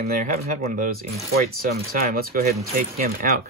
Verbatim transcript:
And there, haven't had one of those in quite some time. Let's go ahead and take him out.